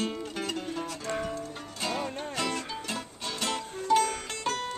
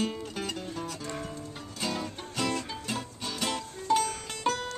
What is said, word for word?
(no speech)